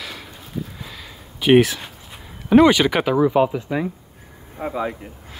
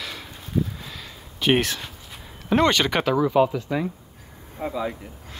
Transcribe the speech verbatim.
Jeez. I knew I should have cut the roof off this thing. I like it.